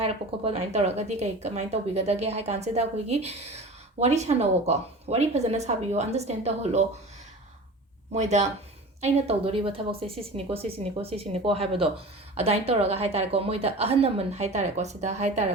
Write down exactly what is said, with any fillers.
ꯍꯥꯏꯔꯛꯄ ꯈꯣꯠꯄ ꯑꯗꯨꯃꯥꯏꯅ ꯇꯧꯔꯒꯗꯤ ꯀꯩ ꯀꯃꯥꯏꯅ ꯇꯧꯕꯤꯒꯗꯒꯦ ꯍꯥꯏ ꯀꯥꯟꯁꯤꯗ ꯑꯩꯈꯣꯏꯒꯤ ꯋꯥꯔꯤ ꯁꯥꯟꯅꯧꯀꯣ ꯋꯥꯔꯤ ꯐꯖꯅ ꯁꯥꯕꯤꯌꯣ ꯑꯟꯗꯔꯁꯇꯦꯟ ꯇꯧꯍꯜꯂꯣ ꯃꯣꯏꯗ ꯑꯩꯅ ꯇꯧꯗꯣꯔꯤꯕ ꯊꯕꯛꯁꯦ ꯁꯤꯁꯤꯅꯤꯀꯣ ꯁꯤꯁꯤꯅꯤꯀꯣ ꯁꯤꯁꯤꯅꯤꯀꯣ ꯍꯥꯏꯕꯗꯣ ꯑꯗꯨꯃꯥꯏꯅ ꯇꯧꯔꯒ ꯍꯥꯏꯇꯥꯔꯦꯀꯣ ꯃꯣꯏꯗ ꯑꯍꯟ ꯂꯃꯟ ꯍꯥꯏꯇꯥꯔꯦꯀꯣ ꯁꯤꯗ ꯍꯥꯏꯇꯥꯔꯦ